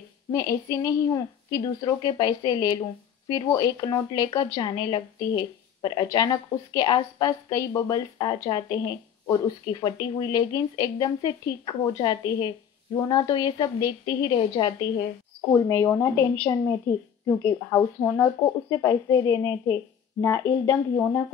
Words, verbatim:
मैं ऐसी नहीं हूँ कि दूसरों के पैसे ले लूँ। फिर वो एक नोट लेकर जाने लगती है, पर अचानक उसके आसपास कई बबल्स आ जाते हैं और उसकी फटी हुई लेगिंग्स एकदम से ठीक हो जाती है। योना तो ये सब देखती ही रह जाती है। स्कूल में योना टेंशन में थी क्योंकि हाउस ओनर को उसे पैसे देने थे। नाइल डंक योना